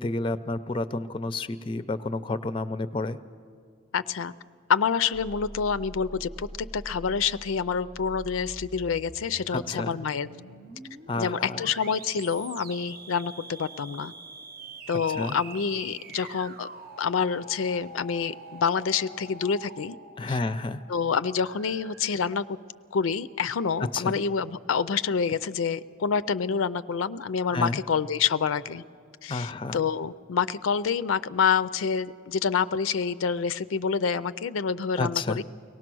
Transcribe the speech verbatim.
তে গেলে আপনার পুরাতন কোনো স্মৃতি বা কোনো ঘটনা মনে পড়ে? আচ্ছা, আমার আসলে মূলত আমি বলব যে প্রত্যেকটা খাবারের সাথেই আমার ওই পুরোনো দিনের স্মৃতি রয়ে গেছে। সেটা হচ্ছে আচ্ছা। আমার মায়ের। যেমন আহা! একটা সময় ছিল আমি রান্না করতে পারতাম না। তো আচ্ছা। আমি যখন অ আমার হচ্ছে আমি বাংলাদেশের থেকে দূরে থাকি। হ্যাঁ, হ্যাঁ। তো আমি যখনই হচ্ছে রান্না কর করি, এখনো আচ্ছা। আমার এই অভ অভ্যাসটা রয়ে গেছে যে কোনো একটা মেনু রান্না করলাম, আমি আমার হ্যাঁ। মাকে কল দেই সবার আগে। আহা! তো মাকে কল দেই, মা মা হচ্ছে যেটা না পারি সেইটার রেসিপি বলে দেয় আমাকে। দেন ওইভাবে রান্না আচ্ছা। করি।